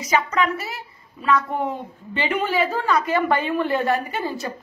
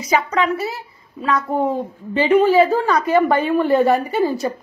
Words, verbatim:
చెప్పడానికి నాకు బెడుము లేదు, నాకేం భయము లేదు. అందుకే నేను చెప్తాను.